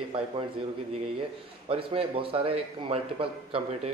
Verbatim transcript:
five point zero की दी गई है और इसमें बहुत सारे एक मल्टीपल कंप्यूटर